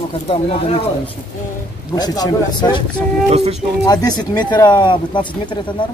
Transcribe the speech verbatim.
Когда много метров еще. Больше, чем десять. А десять метров, пятнадцать метров это нормально.